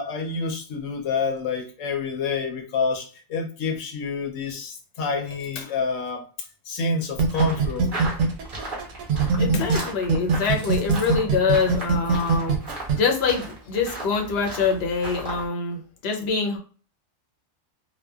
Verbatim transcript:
I used to do that like every day because it gives you this tiny uh, sense of control. Exactly, exactly. It really does. Um, just like just going throughout your day, um, just being